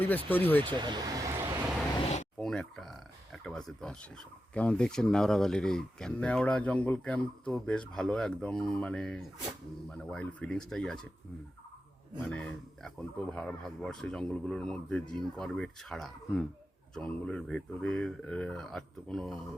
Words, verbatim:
পরিবেশ তৈরি হয়েছে এখানে। পৌনে একটা একটা বাজে দশ। কেমন দেখছেন নেওড়া ভ্যালির এই ক্যাম্প? নেওড়া জঙ্গল ক্যাম্প তো বেশ ভালো, একদম মানে মানে ওয়াইল্ড ফিলিংসটাই আছে। মানে এখন তো ভারতবর্ষে জঙ্গলগুলোর মধ্যে জিম করবেট ছাড়া জঙ্গলের ভেতরের আর তো কোনো